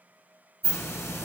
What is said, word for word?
(no speech)